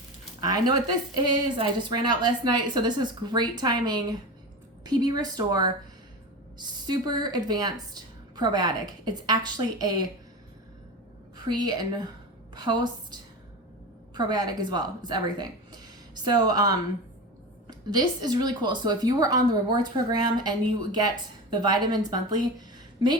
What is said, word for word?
I know what this is. I just ran out last night, so this is great timing. P B Restore Super Advanced Probiotic. It's actually a pre and post probiotic as well. It's everything. So um, this is really cool. So if you were on the rewards program and you get the vitamins monthly, make